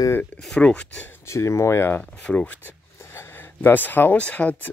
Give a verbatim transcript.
Frucht, czyli moja Frucht. Das Haus hat